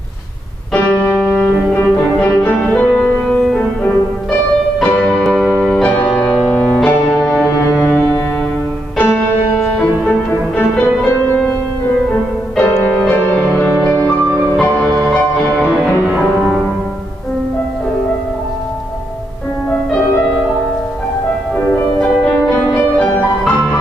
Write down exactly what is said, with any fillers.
(no speech)